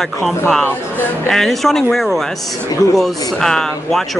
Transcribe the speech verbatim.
Compile, and it's running Wear O S, Google's uh, watch